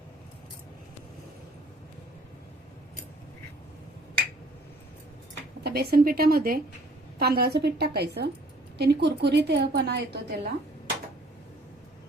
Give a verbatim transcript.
आता बेसन पिठामध्ये तांदळाचं पीठ टाकायचं, त्याने कुरकुरीतपणा येतो त्याला.